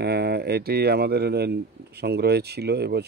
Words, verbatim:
এটি আমাদের সংগ্রহে ছিল এবছর।